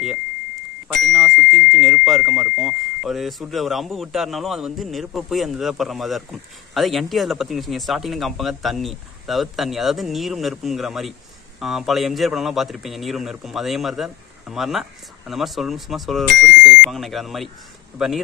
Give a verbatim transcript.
பார்த்தீங்கன்னா சுற்றி சுற்றி நெருப்பாக இருக்க மாதிரி இருக்கும். ஒரு சுடுற ஒரு அம்பு விட்டாருனாலும் அது வந்து நெருப்பை போய் அந்த இதை படுற மாதிரி தான் இருக்கும். அதாவது என்டிஆரில் பார்த்தீங்கன்னு வச்சுக்கோங்க, ஸ்டார்டிங்கில் காமிப்பாங்க தண்ணி, அதாவது தண்ணி அதாவது நீரும் நெருப்புங்கிற மாதிரி. பல எம்ஜிஆர் படம்லாம் பார்த்துருப்பீங்க, நீரும் நெருப்பும். அதே மாதிரி தான் அந்த மாதிரினா அந்த மாதிரி சொல்லும் சும்மா சொல்ல சொல்லி சொல்லியிருப்பாங்கன்னு நினைக்கிறேன். அந்த மாதிரி இப்போ நீர்